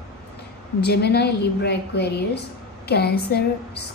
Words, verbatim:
Gemini, Libra, Aquarius, Cancer,